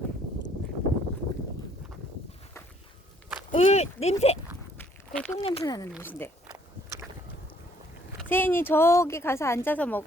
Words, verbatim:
으, 냄새! 그 똥냄새 나는 곳인데. 세인이 저기 가서 앉아서 먹,